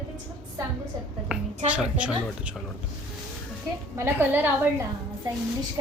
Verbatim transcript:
सांगू शकता तुम्ही. छान छान वाटतं छान वाटतं. ओके मला कलर आवडला असा इंग्लिश